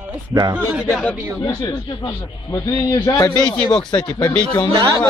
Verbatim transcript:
Да. Я тебя побью. Слышишь? Смотри, не жаль. Побейте его, кстати, побейте, он виноват.